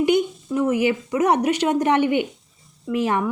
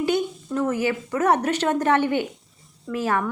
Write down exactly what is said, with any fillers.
ఏంటి, నువ్వు ఎప్పుడు అదృష్టవంతురాలివే. మీ అమ్మ